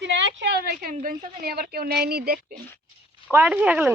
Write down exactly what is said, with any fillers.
না খেয়াল রাখেন দইন সাথে আবার কেউ নেয়নি দেখবেন কয়টা দিয়ে গেলেন